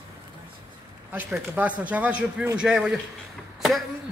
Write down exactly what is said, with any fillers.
Aspetta, basta, non ce la faccio più, cioè voglio... Se...